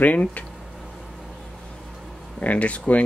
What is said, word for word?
print, and it's going